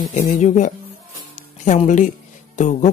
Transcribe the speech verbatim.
Ini juga yang beli tuh gue